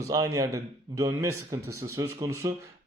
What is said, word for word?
aynı yerde dönme sıkıntısı söz konusu.